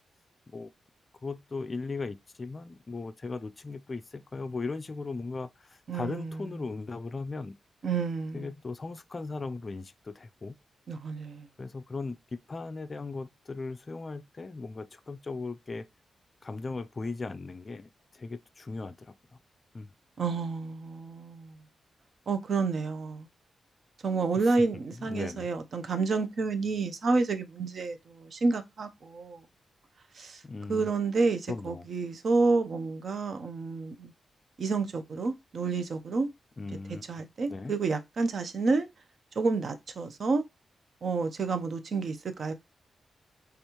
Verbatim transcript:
뭐 그것도 일리가 있지만 뭐 "제가 놓친 게 또 있을까요?" 뭐 이런 식으로 뭔가 다른 톤으로 음. 응답을 하면 되게 음. 또 성숙한 사람으로 인식도 되고 아 네. 그래서 그런 비판에 대한 것들을 수용할 때 뭔가 즉각적으로 감정을 보이지 않는 게 되게 또 중요하더라고요. 음. 어. 어 그렇네요. 정말 온라인 네네. 상에서의 어떤 감정 표현이 사회적인 문제도 심각하고 음. 그런데 이제 그럼요. 거기서 뭔가 음 이성적으로 논리적으로 이제 음. 대처할 때 네. 그리고 약간 자신을 조금 낮춰서 어 '제가 뭐 놓친 게 있을까요?'